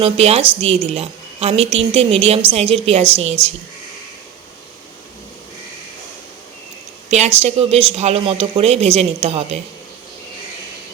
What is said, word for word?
পেঁয়াজ দিয়ে দিলাম। আমি তিনটে মিডিয়াম সাইজের পেঁয়াজ নিয়েছি। পেঁয়াজটাকেও বেশ ভালো মতো করে ভেজে নিতে হবে।